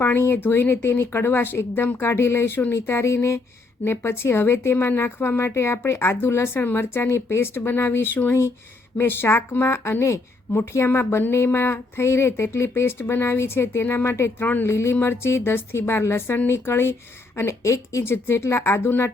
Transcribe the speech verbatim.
પાણીએ ધોઈને તેની કડવાશ એકદમ કાઢી લઈશું નિતારીને. ને પછી હવે તેમાં નાખવા માટે આપણે આદુ લસણ મરચાંની પેસ્ટ બનાવીશું. અહીં મેં શાકમાં અને મુઠિયામાં બંનેમાં થઈ રહે તેટલી પેસ્ટ બનાવી છે. તેના માટે ત્રણ લીલી મરચી, દસથી બાર લસણની કળી અને એક ઇંચ જેટલા આદુના